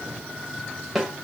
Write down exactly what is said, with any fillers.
(no speech)